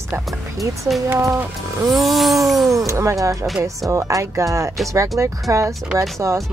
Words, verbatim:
Got my pizza, y'all. Mm, oh my gosh. Okay, so I got this regular crust, red sauce,